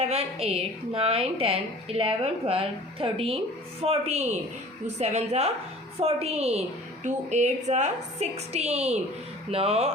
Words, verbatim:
seven, eight, nine, ten, eleven, twelve, thirteen, fourteen. two sevens are fourteen. two eights are sixteen. Now